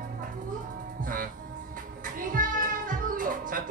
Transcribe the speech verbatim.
Nah. Satu.